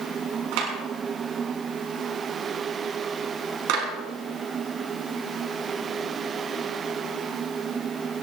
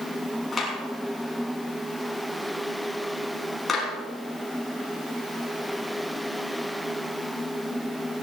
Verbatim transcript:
(no speech)